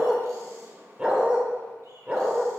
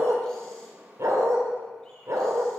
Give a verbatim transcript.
(no speech)